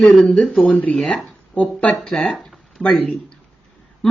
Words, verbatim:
இருந்து தோன்றிய ஒப்பற்ற வள்ளி.